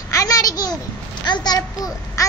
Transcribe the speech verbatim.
అని అడిగింది. అంతరపు